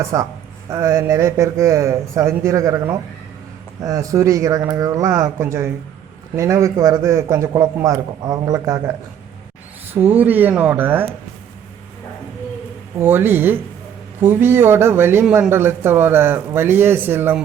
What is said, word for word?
நிறைய பேருக்கு சந்திர கிரகணம் சூரிய கிரகணங்கள்லாம் கொஞ்சம் நினைவுக்கு வர்றது கொஞ்சம் குழப்பமாக இருக்கும் அவங்களுக்காக. சூரியனோட ஒளி புவியோட வளிமண்டலத்தோட வழியே செல்லும்